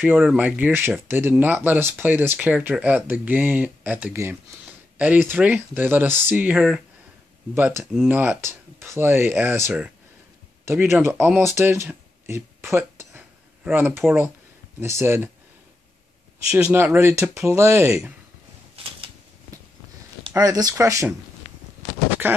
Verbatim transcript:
pre-ordered my gear shift. They did not let us play this character at the game. At the game, at E three, they let us see her, but not play as her. W Drums almost did. He put her on the portal, and they said she is not ready to play. All right, this question.